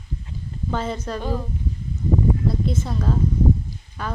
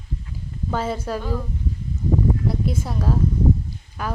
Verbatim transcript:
बाहेरचा व्ह्यू नक्की सांगा.